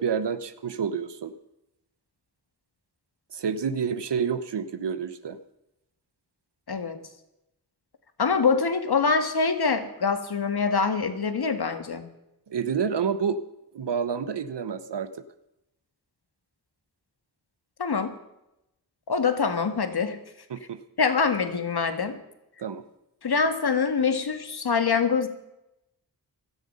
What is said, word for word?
bir yerden çıkmış oluyorsun. Sebze diye bir şey yok çünkü biyolojide. Evet. Ama botanik olan şey de gastronomiye dahil edilebilir bence. Edilir ama bu bağlamda edilemez artık. Tamam. O da tamam, hadi. Devam edeyim madem. Tamam. Fransa'nın meşhur salyangoz